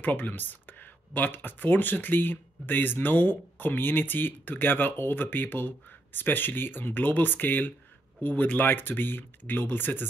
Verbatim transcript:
problems. But unfortunately, there is no community to gather all the people, especially on global scale, who would like to be global citizens.